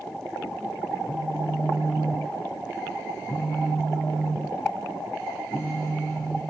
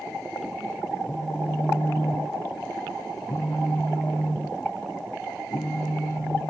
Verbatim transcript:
(no speech)